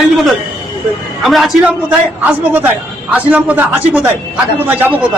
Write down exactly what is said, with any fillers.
আমরা আছিলাম কোথায়, আসবো কোথায়, আসিলাম কোথায়, আছি কোথায়, থাকি কোথায়, যাবো কোথায়।